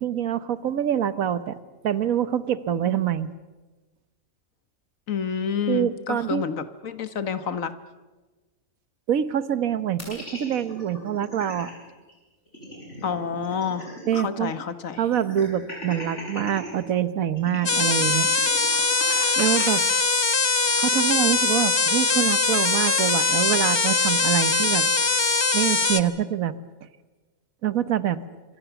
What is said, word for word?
จริงๆแล้วเขาก็ไม่ได้รักเราแต่แต่ไม่รู้ว่าเขาเก็บเราไว้ทำไมอืมคือตก็อนที่คือเหมือนแบบไม่ได้แสดงความรักเฮ้ยเขาแสดงเหมือนเขาเขาแสดงเหมือนเขารักเราอ่ะอ๋อเข้าใจเออเขาเข้าใจเขาแบบดูแบบเหมือนรักมากเอาใจใส่มากอะไรอย่างเงี้ยแล้วแบบเขาทำให้เรารู้สึกว่าแบบเฮ้ยเขารักเรามากเลยว่ะแล้วเวลาเขาทำอะไรที่แบบไม่โอเคเราก็จะแบบเราก็จะแบบ